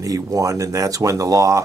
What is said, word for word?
he won, and that's when the law